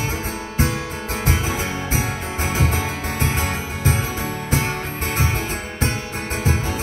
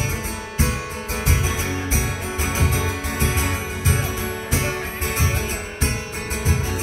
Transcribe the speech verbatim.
(no speech)